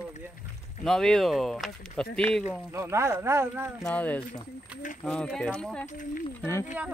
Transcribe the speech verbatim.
No ha habido castigo. No, nada, nada, nada. Nada de eso. Okay. ¿Mm?